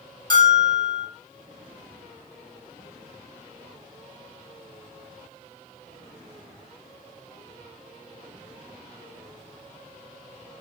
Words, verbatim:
(no speech)